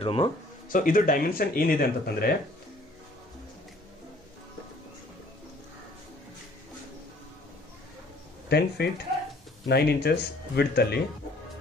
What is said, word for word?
Room. So ಇದು dimension ಏನಿದೆ ಅಂತಂದ್ರೆ ten feet nine inches width ಅಲ್ಲಿ